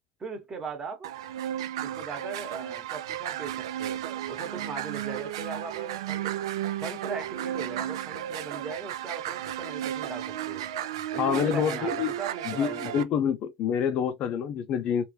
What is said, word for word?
फिर उसके बाद आप उसको जाकर सब कुछ आप बेच सकते हो, उसमें कुछ मार्जिन लग जाएगा। उसके बाद आप फंड पूरा एक्टिवेट हो जाएगा, वो फंड पूरा बन जाएगा, उसका आप अपने सोशल मीडिया डाल सकते हो। हाँ मेरे दोस्त, बिल्कुल बिल्कुल मेरे दोस्त है जो ना जिसने जीन्स